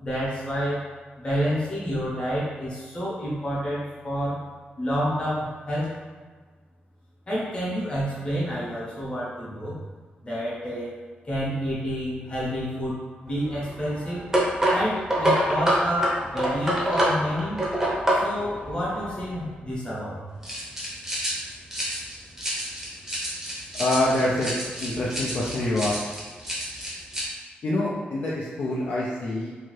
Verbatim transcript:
That's why balancing your diet is so important for long term health. And can you explain? I also want to know that uh, can eating healthy food be expensive and it cost a value for many? So, what you think this about? Uh, that's an interesting question you ask. You know, in the school, I see